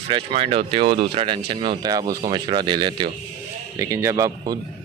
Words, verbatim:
fresh mind होते हो, दूसरा टेंशन में होता है, आप उसको मशवरा दे लेते हो, लेकिन जब आप खुद